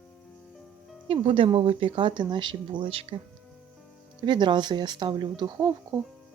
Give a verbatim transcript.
І будемо випікати наші булочки. Відразу я ставлю в духовку